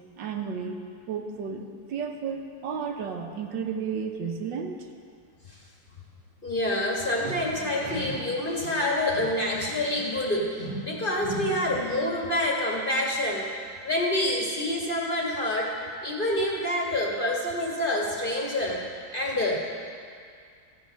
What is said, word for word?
angry, hopeful, fearful, or uh, incredibly resilient. Yeah, sometimes I feel humans are uh, naturally good because we are moved by compassion. When we see someone hurt, even if that uh, person is a stranger, and uh,